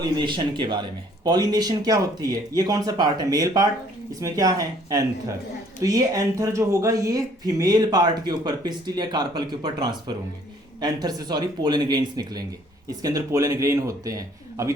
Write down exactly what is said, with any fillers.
Pollination के बारे में। पॉलिनेशन क्या होती है, ये कौन सा पार्ट है, मेल पार्ट, इसमें क्या है एंथर। तो ये एंथर जो होगा ये फीमेल पार्ट के ऊपर पिस्टिल या कार्पल के ऊपर ट्रांसफर होंगे। एंथर से सॉरी पोलन ग्रेन्स निकलेंगे, इसके अंदर पोलन ग्रेन होते हैं। अभी